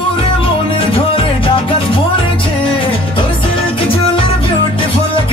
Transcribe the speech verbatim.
মনের ঘরে ডাকাত পড়েছে